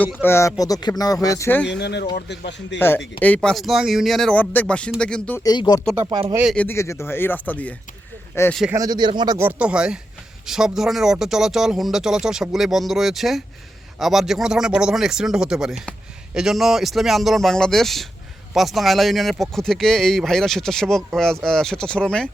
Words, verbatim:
পদক্ষেপ নেওয়া হয়েছে। এই পাঁচ নং ইউনিয়নের অর্ধেক বাসিন্দা কিন্তু এই গর্তটা পার হয়ে এদিকে যেতে হয় এই রাস্তা দিয়ে। সেখানে যদি এরকম একটা গর্ত হয়, সব ধরনের অটো চলাচল, হুন্ডা চলাচল সবগুলোই বন্ধ রয়েছে। আবার যে কোনো ধরনের বড় ধরনের অ্যাক্সিডেন্ট হতে পারে। এই জন্য ইসলামী আন্দোলন বাংলাদেশ পাঁচ নং আইলা ইউনিয়নের পক্ষ থেকে এই ভাইরা স্বেচ্ছাসেবক স্বেচ্ছাশ্রমে